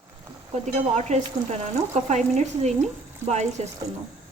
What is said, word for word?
కొద్దిగా వాటర్ వేసుకుంటున్నాను. ఒక ఫైవ్ మినిట్స్ దీన్ని బాయిల్ చేస్తున్నాం.